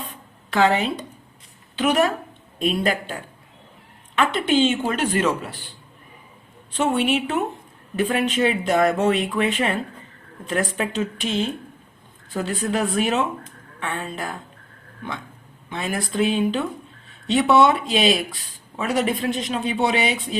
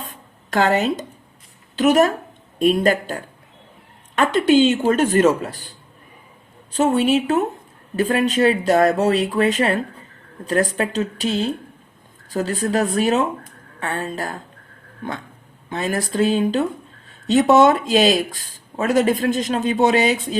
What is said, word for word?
current through the inductor at t equal to zero plus. So we need to differentiate the above equation with respect to t. So this is the zero and uh, mi minus three into e power ax. What is the differentiation of e power ax?